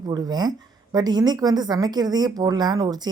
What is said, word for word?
போடுவேன். பட் இன்றைக்கி வந்து சமைக்கிறதையே போடலான்னு ஒரு